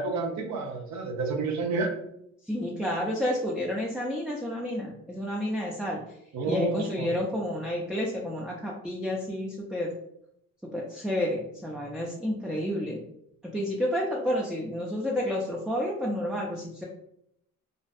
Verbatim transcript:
Época antigua, o sea, desde hace muchos años ya. Sí, claro, se descubrieron esa mina, es una mina, es una mina de sal. Y ahí Oh, construyeron como una iglesia, como una capilla así súper, súper chévere. O sea, la vaina es increíble. Al principio, pues, no- bueno, si no sufres de claustrofobia, pues normal, pero si